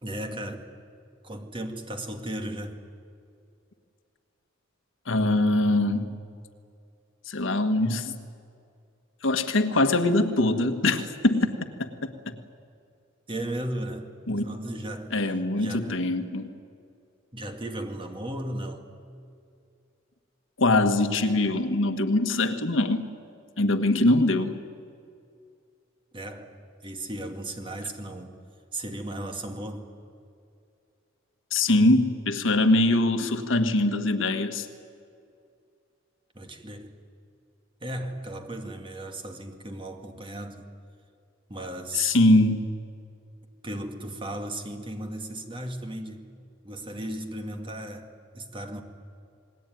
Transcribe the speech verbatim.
É, cara, quanto tempo tu tá solteiro já? Ah, sei lá, uns. Eu acho que é quase a vida toda. É mesmo, né? Muito, Então, já, é, já, muito tempo. já teve algum namoro? Não. Quase tive um. Não deu muito certo, não. Ainda bem que não deu. É, vi alguns sinais que não seria uma relação boa. Sim, a pessoa era meio surtadinha das ideias. Pode crer. É, aquela coisa, né? Melhor sozinho do que mal acompanhado. Mas, Sim, pelo que tu fala, assim, tem uma necessidade também de... Gostaria de experimentar estar no